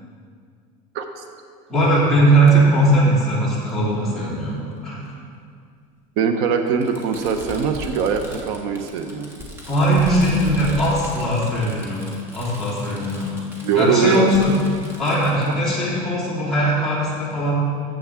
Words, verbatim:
Bu arada benim karakterim konser hiç sevmez çünkü kalabalık sevmiyor. Benim karakterim de konser sevmez çünkü ayakta kalmayı seviyor. Aynı şekilde asla sevmiyor. Asla sevmiyor. Yani şey olmuştu. Aynen. Ne şey gibi olsa bu hayal kahvesinde falan